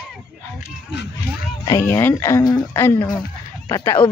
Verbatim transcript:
Ayan ang ano, pataob